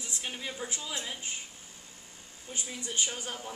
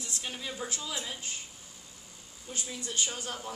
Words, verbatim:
It's going to be a virtual image, which means it shows up on